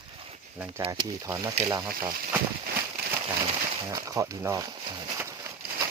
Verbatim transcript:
หลังจากที่ถอนมาเสร็จแล้วเขาก็การนะเคาะดินออกนะครับ